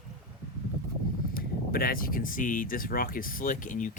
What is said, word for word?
But as you can see, this rock is slick and you